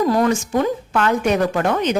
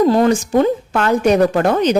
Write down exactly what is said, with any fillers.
மூணு ஸ்பூன் பால் தேவைப்படும். இதை